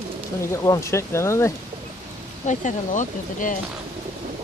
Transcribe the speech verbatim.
So you get one chick then, haven't they? They said a load the other day.